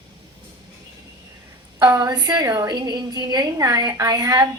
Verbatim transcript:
Uh, sir, uh, in engineering, I, I have